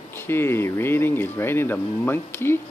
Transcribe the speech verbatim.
Okay, raining is riding the monkey.